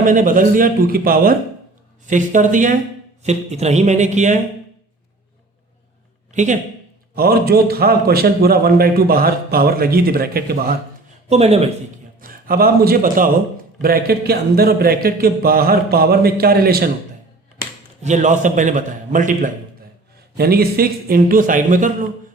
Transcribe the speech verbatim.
मैंने बदल दिया, टू की पावर सिक्स कर दिया है, सिर्फ इतना ही मैंने किया है, ठीक है। और जो था क्वेश्चन पूरा वन बाई टू बाहर पावर लगी थी ब्रैकेट के बाहर, वो मैंने वैसे ही किया। अब आप मुझे बताओ ब्रैकेट के अंदर और ब्रैकेट के बाहर पावर में क्या रिलेशन होता है। ये लॉ सब मैंने बताया, मल्टीप्लाई होता है, यानी कि सिक्स इंटू साइड में कर लो,